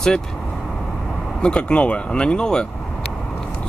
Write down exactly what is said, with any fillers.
Цепь, ну как новая, она не новая.